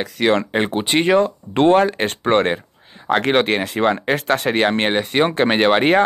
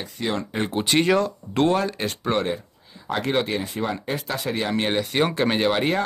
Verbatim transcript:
Elección, el cuchillo Dual Explorer. Aquí lo tienes, Iván. Esta sería mi elección que me llevaría